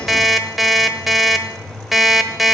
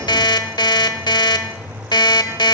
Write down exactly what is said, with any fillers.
(no speech)